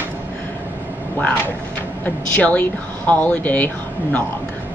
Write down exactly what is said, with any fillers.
Wow, a jellied holiday nog.